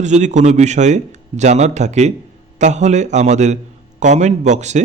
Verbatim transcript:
যদি কোনো বিষয়ে জানার থাকে তাহলে আমাদের কমেন্ট বক্সে